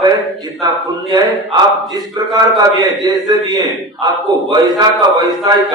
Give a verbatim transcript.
जितना पुण्य है आप जिस प्रकार का भी है, जैसे भी है, आपको वैसा का वैसा ही